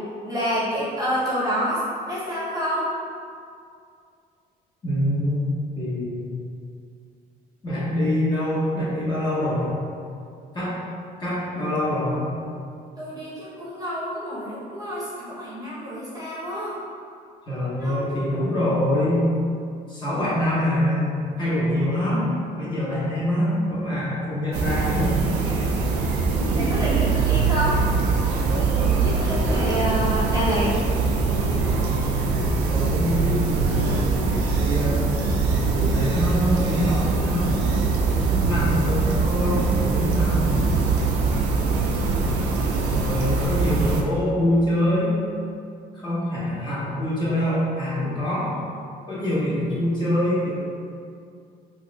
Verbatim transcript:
là cái ờ, chỗ đó biết sao không? Ừm, thì bạn đi đâu, bạn đi bao lâu rồi? Cách cách bao lâu rồi? Tôi đi chắc cũng lâu lắm rồi, cũng ờ, sáu bảy năm rồi hay sao á. Trời ơi, Lâu thì lắm đúng rồi. rồi. Sáu bảy năm mà thay đổi nhiều lắm. Bây giờ bạn em á, có mà bạn không nhận ra nữa. Bạn có định dẫn tôi đi không? Tôi định dẫn tôi về ờ, Đà Lạt. Tôi thì ờ, tôi thấy nó đi học nó nặng hơn nó có ờ, có nhiều chỗ vui chơi, không phải là hẳn là vui chơi đâu, à cũng có có nhiều địa điểm vui chơi.